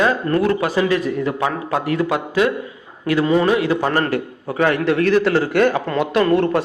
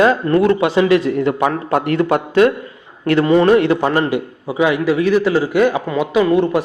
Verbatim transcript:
நூறு பர்சன்டேஜ் இது பன் இது பத்து இது மூணு இது பன்னெண்டு ஓகேவா இந்த விகிதத்தில் இருக்குது. அப்போ மொத்தம் நூறு பர்சன்ட்